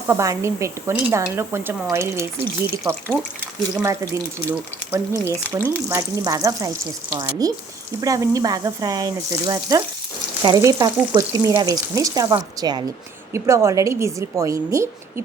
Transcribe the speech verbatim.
ఒక బాండిని పెట్టుకొని దానిలో కొంచెం ఆయిల్ వేసి జీడిపప్పు, తిరగమాత దినుసులు వంటిని వేసుకొని వాటిని బాగా ఫ్రై చేసుకోవాలి. ఇప్పుడు అవన్నీ బాగా ఫ్రై అయిన తర్వాత కరివేపాకు, కొత్తిమీర వేసుకొని స్టవ్ ఆఫ్ చేయాలి. ఇప్పుడు ఆల్రెడీ విజిల్ పోయింది.